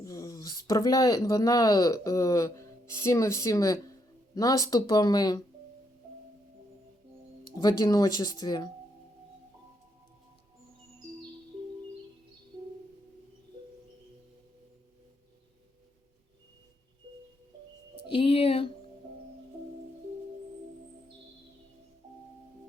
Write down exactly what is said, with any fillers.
справляє, вона е, всіми всіми наступами в одиночестві. І